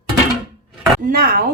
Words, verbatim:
Now